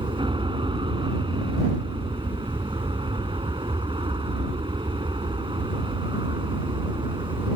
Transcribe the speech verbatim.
(no speech)